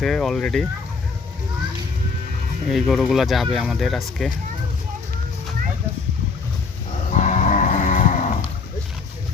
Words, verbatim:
আসছে অলরেডি। এই গরুগুলা যাবে আমাদের আজকে।